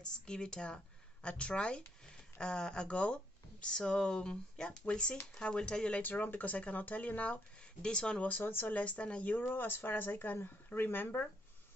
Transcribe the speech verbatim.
let's give it a, a try, uh, a go. So yeah, we'll see. I will tell you later on because I cannot tell you now. This one was also less than a euro as far as I can remember.